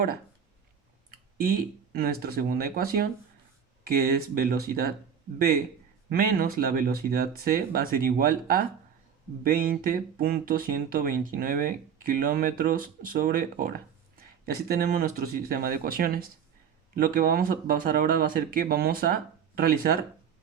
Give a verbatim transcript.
Ahora, y nuestra segunda ecuación, que es velocidad v menos la velocidad c, va a ser igual a veinte punto ciento veintinueve kilómetros sobre hora. Y así tenemos nuestro sistema de ecuaciones. Lo que vamos a pasar ahora va a ser que vamos a realizar